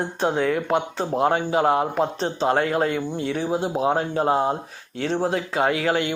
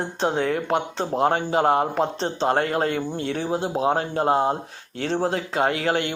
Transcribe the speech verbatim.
அடுத்தது பத்து பானங்களால் பத்து தலைகளையும் இருபது பானங்களால் இருபது கைகளையும்